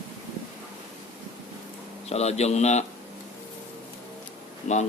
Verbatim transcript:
Salajengna